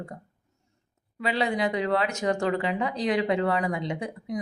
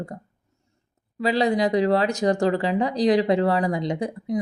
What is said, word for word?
കൊടുക്കാം. വെള്ളം ഇതിനകത്ത് ഒരുപാട് ചേർത്ത് കൊടുക്കേണ്ട, ഈ ഒരു പരുവാണ് നല്ലത്.